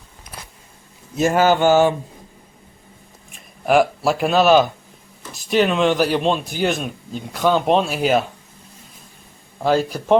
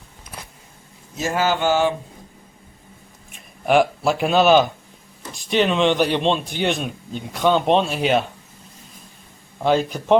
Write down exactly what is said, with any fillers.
you have um, uh, like another steering wheel that you want to use, and you can clamp onto here. I could probably